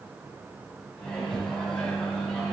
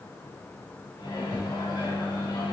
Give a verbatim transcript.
(no speech)